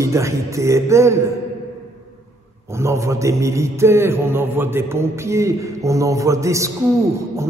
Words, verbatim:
solidarité est belle. On envoie des militaires, on envoie des pompiers, on envoie des secours. On